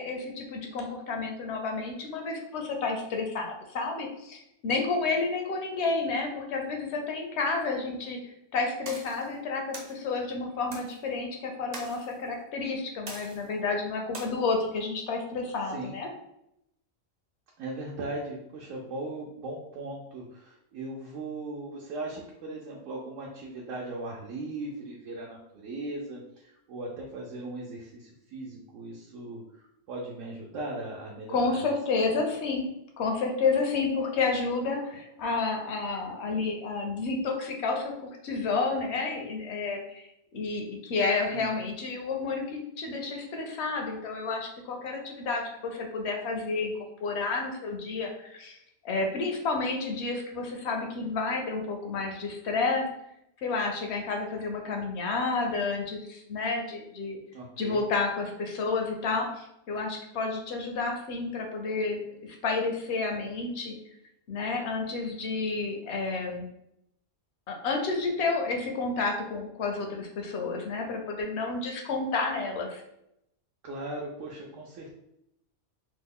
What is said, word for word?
esse tipo de comportamento novamente, uma vez que você está estressado, sabe? Nem com ele, nem com ninguém, né? Porque às vezes até em casa a gente tá estressado e trata as pessoas de uma forma diferente, que é fora da nossa característica, mas na verdade não é culpa do outro que a gente tá estressado, Sim, né? é verdade. Poxa, bom bom ponto. Eu vou você acha que, por exemplo, alguma atividade ao ar livre, ver a natureza, ou até fazer um exercício físico, isso pode me ajudar a a Com melhorar esse certeza sim, com certeza sim, porque ajuda a a ali, a desintoxicar o seu cortisol, né, e, eh, e e que é sim, realmente o hormônio que te deixa estressado, então eu acho que qualquer atividade que você puder fazer, incorporar no seu dia, eh, principalmente dias que você sabe que vai ter um pouco mais de estresse, sei lá, chegar em casa e fazer uma caminhada antes, né, de de de ok. voltar com as pessoas e tal, eu acho que pode te ajudar sim para poder espairecer a mente, né, antes de, eh, a antes de ter esse contato com com as outras pessoas, né, para poder não descontar nelas. Claro, poxa, com certeza.